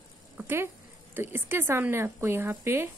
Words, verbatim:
okay, तो इसके सामने आपको यहाँ पे